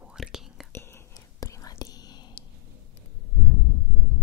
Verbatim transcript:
working. E prima di